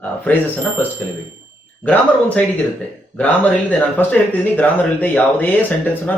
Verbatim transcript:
Phrases ಅನ್ನ first ಕಲಿಬೇಕು. Grammar ಒಂದ್ ಸೈಡಿಗೆ ಇರುತ್ತೆ. ಗ್ರಾಮರ್ ಇಲ್ಲದೆ, ನಾನು ಫಸ್ಟ್ ಹೇಳ್ತಿದ್ದೀನಿ, ಗ್ರಾಮರ್ ಇಲ್ಲದೆ ಯಾವುದೇ ಸೆಂಟೆನ್ಸ್ ನ